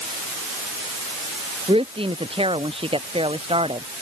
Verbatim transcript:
Ruth seems a terror when she gets fairly started.